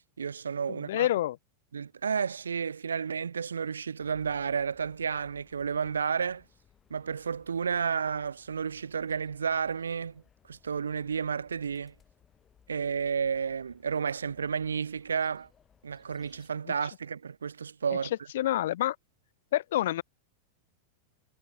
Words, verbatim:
Io sono una... Vero? del- Eh sì, finalmente sono riuscito ad andare. Era tanti anni che volevo andare, ma per fortuna sono riuscito a organizzarmi questo lunedì e martedì. E Roma è sempre magnifica, una cornice Ecce- fantastica per questo sport. Eccezionale, ma perdonami,